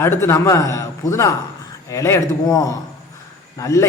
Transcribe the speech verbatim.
அடுத்து நம்ம புதினா இலையை எடுத்துக்குவோம். நல்ல